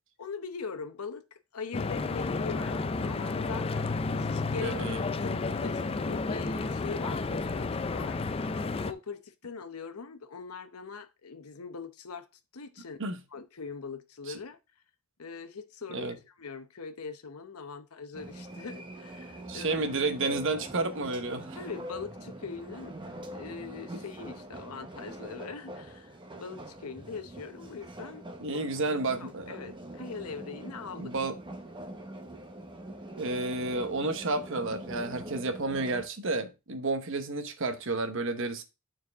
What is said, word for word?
Onu biliyorum. Balık ayırt etmeyi ama zaten hiç gerek yok. Kolay bir şey var. Kooperatiften alıyorum. Onlar bana bizim balıkçılar tuttuğu için köyün balıkçıları e, hiç sorun Evet. yaşamıyorum. Köyde yaşamanın avantajları işte. Şey mi, direkt denizden çıkarıp mı veriyor? Tabii balıkçı köyünün e, şeyi işte avantajları. Balıkçı köyünde yaşıyorum. O yüzden İyi, güzel bak. çok evet kaya levreğini aldık. Ba Ee, onu şey yapıyorlar. Yani herkes yapamıyor gerçi de bonfilesini çıkartıyorlar böyle deriz.